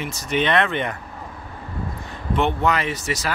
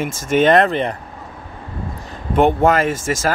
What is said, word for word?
into the area. But why is this